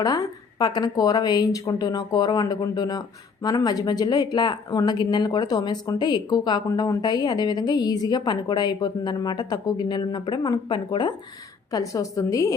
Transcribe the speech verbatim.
కూడా పక్కన కూర వేయించుకుంటూనో కూర వండుకుంటూనో మనం మధ్య మధ్యలో ఇట్లా ఉన్న గిన్నెలు కూడా తోమేసుకుంటే ఎక్కువ కాకుండా ఉంటాయి. అదేవిధంగా ఈజీగా పని కూడా అయిపోతుంది అనమాట. తక్కువ గిన్నెలు ఉన్నప్పుడే మనకు పని కూడా కలిసి వస్తుంది.